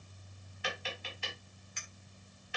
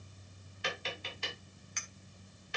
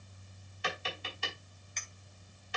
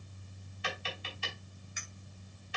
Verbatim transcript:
(no speech)